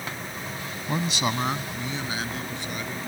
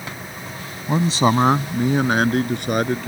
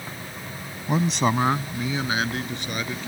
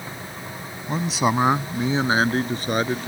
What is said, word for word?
One summer, me and Andy decided to